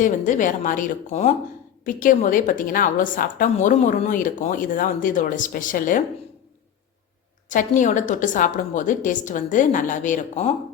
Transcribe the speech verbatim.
வந்து வேறு மாதிரி இருக்கும். பிக்கும் போதே பார்த்திங்கன்னா அவ்வளோ சாஃப்டாக மொறு மொறுனும் இருக்கும். இதுதான் வந்து இதோட ஸ்பெஷலு. சட்னியோட தொட்டு சாப்பிடும்போது டேஸ்ட் வந்து நல்லாவே இருக்கும்.